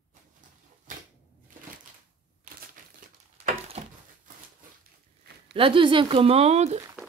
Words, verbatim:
La deuxième commande,